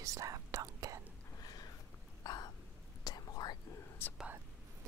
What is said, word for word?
used to have Dunkin', um, Tim Hortons, but